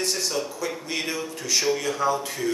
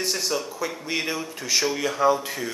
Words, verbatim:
This is a quick video to show you how to